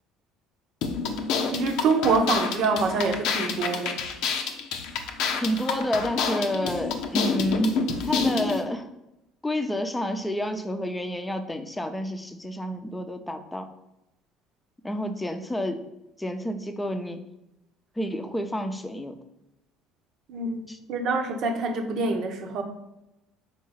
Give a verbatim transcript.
其实中国仿调好像也是挺多的。挺多的，但是嗯，它的规则上是要求和原言要等效，但是实际上很多都达不到。然后检测检测机构你可以会放水有的。嗯，其实当时在看这部电影的时候，